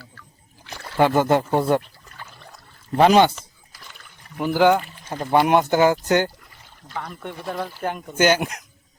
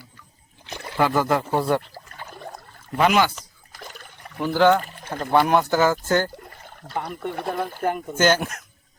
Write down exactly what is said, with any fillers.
ধর ধর ধর খোঁজ ধর বান মাছ বন্ধুরা, একটা বান মাছ দেখা যাচ্ছে। বান কই বুঝার চ্যাং চ্যাং